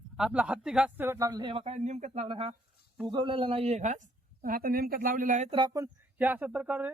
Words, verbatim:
आपला हत्ती घास सगळं लावलेला आहे, काय नेमकंच लावला, हा उगवलेला नाहीये घास, आता नेमकंच लावलेला आहे. तर आपण हे अशा प्रकारे